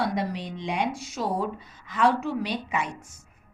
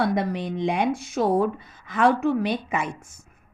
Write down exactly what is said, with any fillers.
on the mainland showed how to make kites.